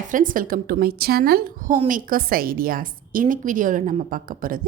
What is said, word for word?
Friends, welcome to my channel home makers ideas. இன்னைக்கு வீடியோவில் நம்ம பார்க்க போகிறது